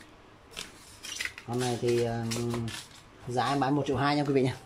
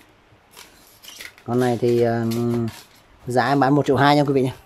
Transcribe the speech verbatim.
Con này thì uh, giá em bán một triệu hai nha quý vị nhé.